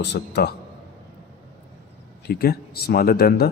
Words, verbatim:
हो सकता, ठीक है, स्मॉलर देन द